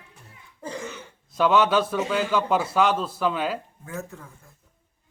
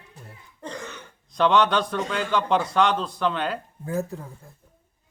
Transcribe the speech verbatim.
सवा दस रुपए का प्रसाद उस समय